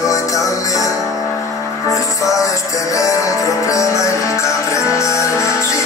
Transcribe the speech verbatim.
Hoy también el fallo es tener un problema y nunca aprender.